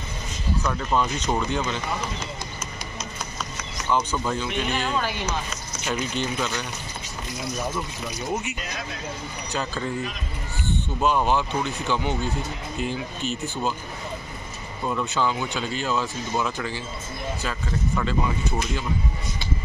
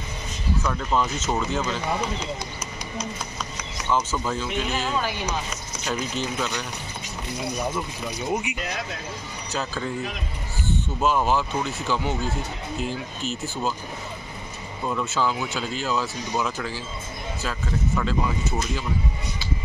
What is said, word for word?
साढ़े पाँच ही छोड़ दिया मैंने। आप सब भाइयों के लिए हैवी गेम कर रहे हैं। चेक करें जी, सुबह हवा थोड़ी सी कम हो गई थी, गेम की थी सुबह और अब शाम को चल गई हवा, इसलिए दोबारा चढ़ेंगे। चेक करें, साढ़े पाँच की छोड़ दिया मैंने।